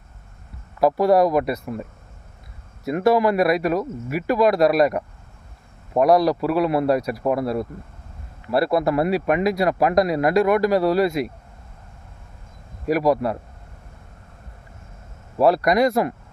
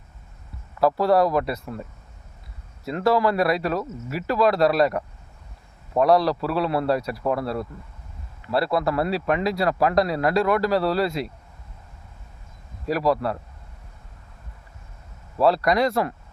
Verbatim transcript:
తప్పుదాగు పట్టిస్తుంది. ఎంతోమంది రైతులు గిట్టుబాటు ధర లేక పొలాల్లో పురుగుల మందు చచ్చిపోవడం జరుగుతుంది. మరికొంతమంది పండించిన పంటని నడి రోడ్డు మీద వదిలేసి వెళ్ళిపోతున్నారు. వాళ్ళు కనీసం